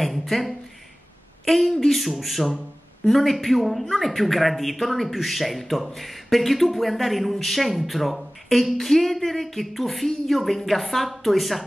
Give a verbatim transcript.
è in disuso. Non è, più, non è più gradito, non è più scelto, perché tu puoi andare in un centro e chiedere che tuo figlio venga fatto esattamente